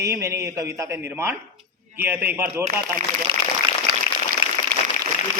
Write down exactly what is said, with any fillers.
ही मैंने ये कविता का निर्माण किया है। तो एक बार जोरदार तालियां दो।